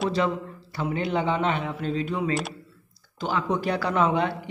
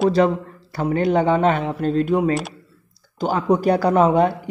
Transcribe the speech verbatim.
आपको जब थंबनेल लगाना है अपने वीडियो में तो आपको क्या करना होगा,